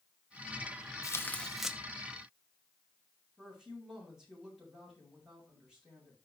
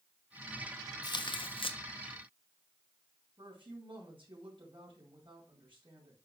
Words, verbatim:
For a few moments he looked about him without understanding.